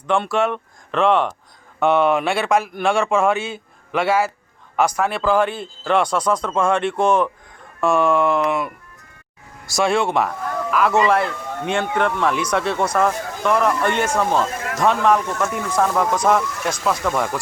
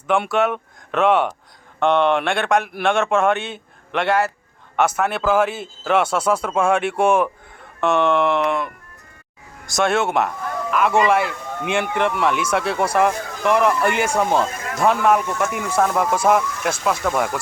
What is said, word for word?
दमकल र नगरपाल नगर प्रहरी लगायत स्थानीय प्रहरी र सशस्त्र प्रहरीको सहयोगमा आगोलाई नियन्त्रणमा लिइसकेको छ। तर अहिलेसम्म धनमालको कति नुकसान भएको छ स्पष्ट भएको